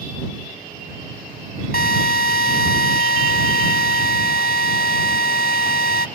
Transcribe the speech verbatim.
(no speech)